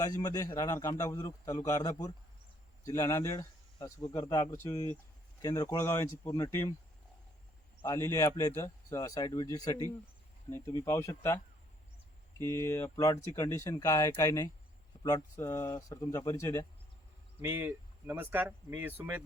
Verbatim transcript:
मध्ये राहणार कामठा बुद्रुक, तालुका अर्धापूर, जिल्हा नांदेड, सुखकर्ता कृषी केंद्र कोळगाव यांची पूर्ण टीम आलेली आहे आपल्या इथं साईट विजिटसाठी. आणि तुम्ही पाहू शकता की प्लॉटची कंडिशन काय आहे काय नाही. प्लॉट सर तुमचा परिचय द्या. मी नमस्कार, मी सुमेध